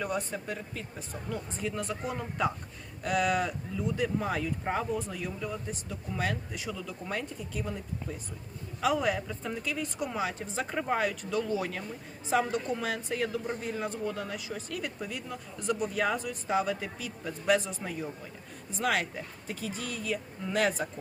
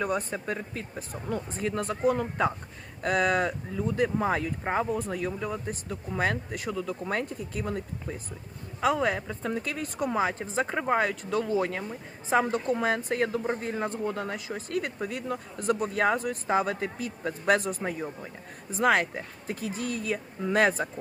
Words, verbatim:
перед підписом. Ну, згідно законом, так. Е, люди мають право ознайомлюватись документ, щодо документів, які вони підписують. Але представники військкоматів закривають долонями сам документ, це є добровільна згода на щось, і, відповідно, зобов'язують ставити підпис без ознайомлення. Знаєте, такі дії є незаконні.